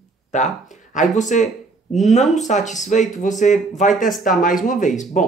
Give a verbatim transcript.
tá? Aí você, não satisfeito, você vai testar mais uma vez. Bom,